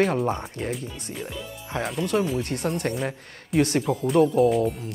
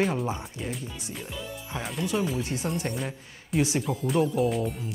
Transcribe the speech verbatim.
比較難嘅一件事嚟，係啊，咁所以每次申請咧要涉及好多個唔